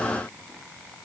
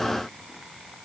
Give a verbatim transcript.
(no speech)